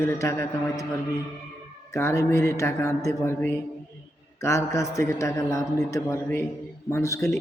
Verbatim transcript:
গেলে টাকা কামাইতে পারবে, কারে মেরে টাকা আনতে পারবে, কার কাছ থেকে টাকা লাভ নিতে পারবে। মানুষ খালি